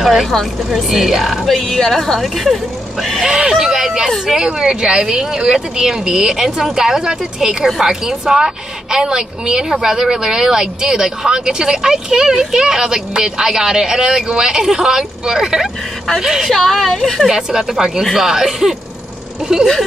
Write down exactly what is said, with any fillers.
Or like, honk the person. Yeah. But you gotta honk. You guys, yesterday we were driving, we were at the D M V, and some guy was about to take her parking spot, and like me and her brother were literally like, dude, like honk, and she's like, I can't, I can't. And I was like, bitch, I got it. And I like went and honked for her. I'm shy. Guess who got the parking spot?